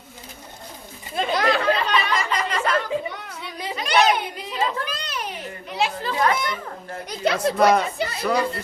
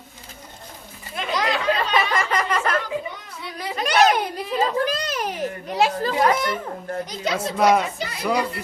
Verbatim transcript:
Asma, sors du